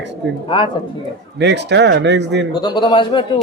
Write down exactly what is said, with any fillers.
আচ্ছা ঠিক আছে নেক্সট হ্যাঁ নেক্সট দিন প্রথম প্রথম আসবে একটু